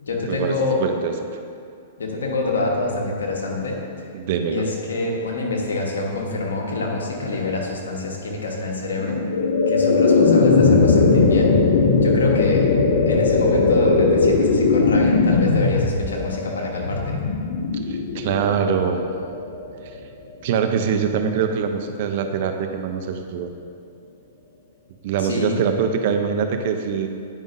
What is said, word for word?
Yo te Me parece súper tengo, interesante. yo te tengo otro dato bastante interesante y Démelo. es que una investigación confirmó que la música libera sustancias químicas en el cerebro que son responsables de hacernos sentir bien. Yo creo que en ese momento donde te sientes así con rabia, tal vez deberías escuchar música para calmarte. Claro, claro que sí. Yo también creo que la música es la terapia que más nos ayuda. La música es Sí, terapéutica. Imagínate que si